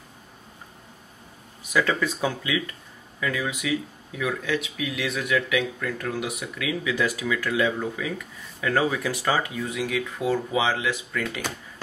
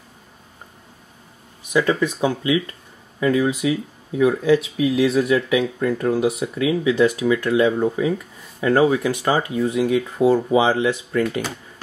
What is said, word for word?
Setup is complete and you will see your H P LaserJet tank printer on the screen with the estimated level of ink, and now we can start using it for wireless printing.